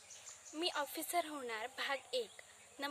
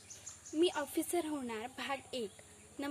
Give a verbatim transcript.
मी officer होणार भाग एक.